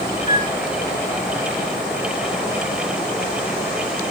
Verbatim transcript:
(no speech)